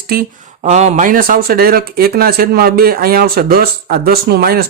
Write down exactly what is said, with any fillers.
T minus આવશે direct એકના છેદમાં બે, અહીંયા આવશે દસ, આ દસ નું માઇનસ